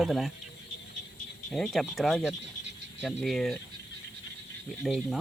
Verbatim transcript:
thế này đấy chập cỡ giật chặt về để nó